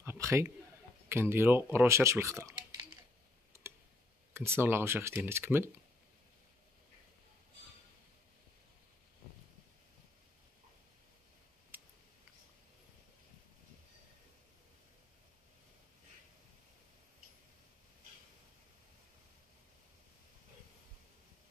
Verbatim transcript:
ابخي كنديرو روشيرش بالخضره، كنتسناو لا روشيرش ديالنا تكمل.